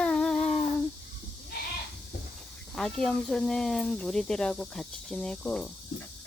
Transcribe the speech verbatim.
아기 염소는 무리들하고 같이 지내고